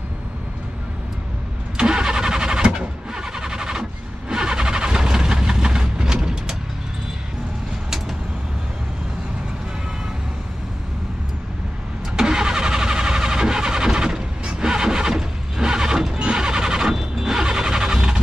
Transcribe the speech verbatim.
(no speech)